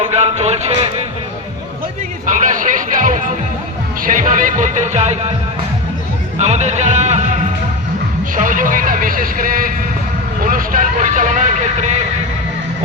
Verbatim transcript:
Programme চলছে, আমরা শেষটাও সেইভাবেই করতে চাই। আমাদের যারা সহযোগিতা বিশেষ করে অনুষ্ঠান পরিচালনার ক্ষেত্রে